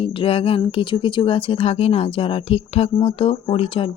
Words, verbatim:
dragon কিছু কিছু গাছে থাকে না, যারা ঠিকঠাক মতো পরিচর্যা